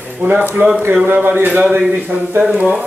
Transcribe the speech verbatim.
Una flor que es una variedad de Chrysanthemum